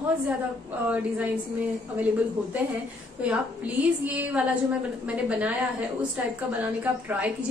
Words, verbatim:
बहुत ज्यादा डिजाइन्स में अवेलेबल होते हैं। तो आप प्लीज ये वाला जो मैं मैंने बनाया है उस टाइप का बनाने का ट्राई कीजिए।